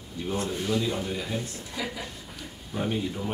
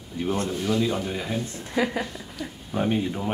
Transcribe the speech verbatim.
You want to, you want it under your hands? I mean, you don't mind.